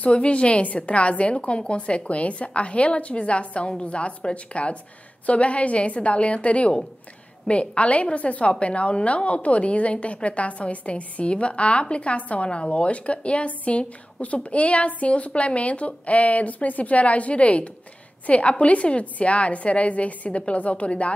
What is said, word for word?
sua vigência, trazendo como consequência a relativização dos atos praticados sob a regência da lei anterior. Bem, a Lei Processual Penal não autoriza a interpretação extensiva, a aplicação analógica e assim o, e assim, o suplemento é, dos princípios gerais de direito. Se a Polícia Judiciária será exercida pelas autoridades